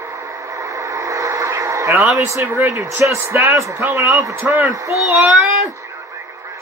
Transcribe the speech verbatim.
And obviously we're going to do just that. We're coming off of turn four.